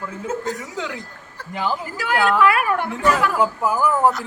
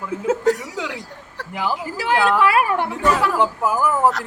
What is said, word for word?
പെരുന്തറി ഞാൻ